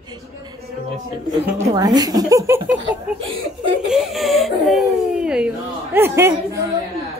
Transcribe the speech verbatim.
Why? Ay, ay.